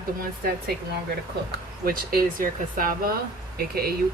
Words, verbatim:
the ones that take longer to cook, which is your cassava, aka